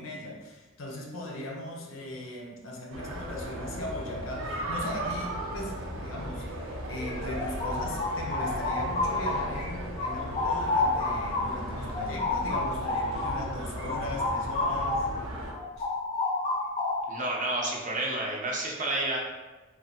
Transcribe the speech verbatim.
ella. Entonces podríamos eh, hacer nuestra relación hacia Boyacá. No sé, aquí, pues, digamos, eh, entre las cosas, te molestaría mucho viajar en, en auto durante, durante los trayectos, digamos, los trayectos de unas dos horas, tres horas. No, no, sin problema. Además, si es para ir a